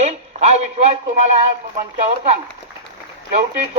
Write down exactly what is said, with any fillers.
हा विश्वास तुम्हाला मंचावर सांग. शेवटी